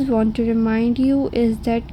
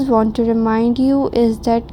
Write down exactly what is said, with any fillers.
want to remind you is that